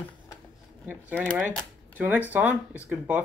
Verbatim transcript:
Yep, so anyway, till next time, it's goodbye.